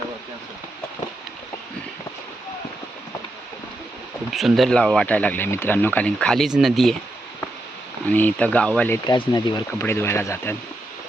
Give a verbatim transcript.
खूप सुंदर लाव वाटायला लागले मित्रांनो, कारण खालीच नदी आहे आणि इथं गाववाले त्याच नदीवर कपडे धुवायला जातात.